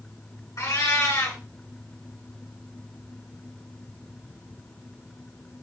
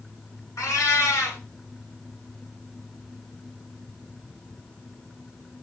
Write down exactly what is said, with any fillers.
(no speech)